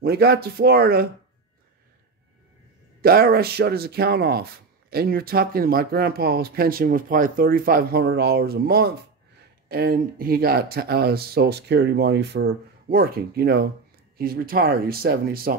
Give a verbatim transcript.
When he got to Florida, the I R S shut his account off. And you're talking, my grandpa's pension was probably thirty-five hundred dollars a month. And he got uh, Social Security money for working. You know, he's retired. He's seventy something.